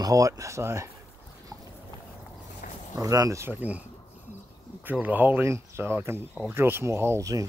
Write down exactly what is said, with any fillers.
hot, so I was done just fucking drilled a hole in, so I can I'll drill some more holes in.